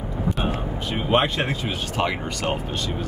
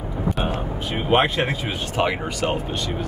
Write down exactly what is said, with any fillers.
Um, she, well, actually, I think she was just talking to herself, but she was